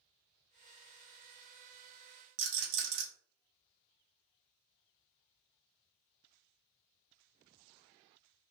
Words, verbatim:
(no speech)